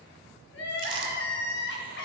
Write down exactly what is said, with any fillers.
(no speech)